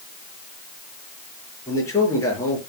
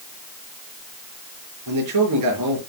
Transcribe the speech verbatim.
When the children got home